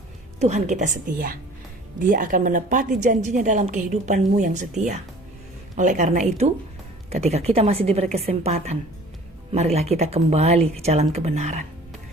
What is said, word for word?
Tuhan kita setia. Dia akan menepati janjinya dalam kehidupanmu yang setia. Oleh karena itu, ketika kita masih diberi kesempatan, marilah kita kembali ke jalan kebenaran.